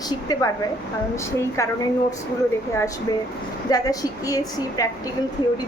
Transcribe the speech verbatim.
শিখতে পারবে, সেই কারণে নোটসগুলো দেখে আসবে, যা যা শিখিয়েছি প্র্যাকটিক্যাল থিওরি